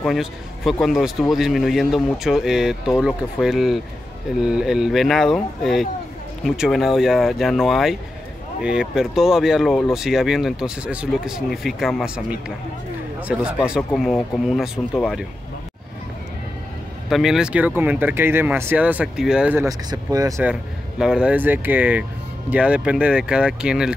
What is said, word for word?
años fue cuando estuvo disminuyendo mucho eh, todo lo que fue el, el, el venado. Eh, mucho venado ya, ya no hay, eh, pero todavía lo, lo sigue habiendo, entonces eso es lo que significa Mazamitla. Se los paso como, como un asunto vario. También les quiero comentar que hay demasiadas actividades de las que se puede hacer. La verdad es de que ya depende de cada quien el